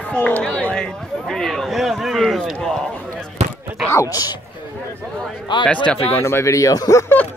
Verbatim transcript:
Full blade. Yeah, there you go. Ouch. That's definitely going to my video.